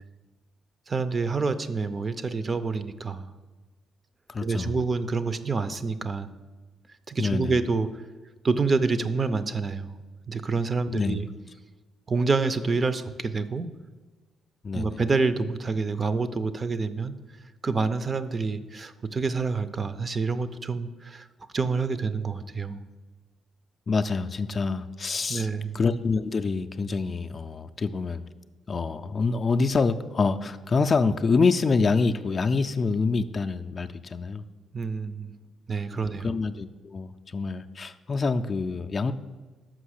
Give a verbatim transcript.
사람들이 하루아침에 뭐 일자리를 잃어버리니까. 근데 그렇죠. 중국은 그런 거 신경 안 쓰니까. 특히 네네. 중국에도 노동자들이 정말 많잖아요. 이제 그런 네 사람들이 그렇죠. 공장에서도 일할 수 없게 되고 뭔가 네네. 배달 일도 못 하게 되고 아무것도 못 하게 되면 그 많은 사람들이 어떻게 살아갈까 사실 이런 것도 좀 걱정을 하게 되는 것 같아요. 맞아요. 진짜 네. 그런 면들이 굉장히 어 어떻게 보면 어 언 어디서 어 그 항상 그 "음이 있으면 양이 있고 양이 있으면 음이 있다."는 말도 있잖아요. 음 네 어 그러네요. 그런 말도 있고 정말 항상 그 양